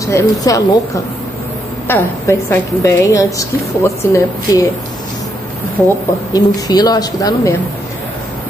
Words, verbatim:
Sério, você é louca? É, pensar aqui bem antes que fosse, né? Porque roupa e mochila eu acho que dá no mesmo.